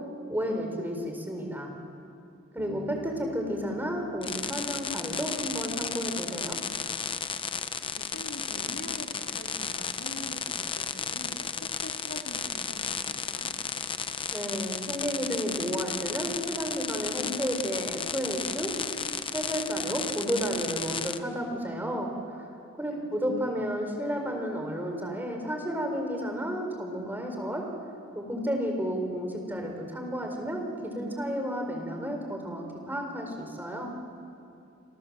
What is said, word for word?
오해 노출일 수 있습니다. 그리고 팩트체크 기사나 공식 설명 자료도 한번 참고해보세요. 네, 통계기 등이 보호할 때는 해당 기관의 홈페이지에 에프에이큐, 해설자료, 보도자료를 먼저 찾아보세요. 그리고 부족하면 신뢰받는 언론사의 사실 확인 기사나 전문가 해설, 또 국제기구 공식 자료도 참고하시면 기준 차이와 맥락을 더 정확히 파악할 수 있어요.